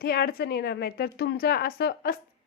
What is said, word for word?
ते अडचण येणार नाही. तर तुमचं असं अस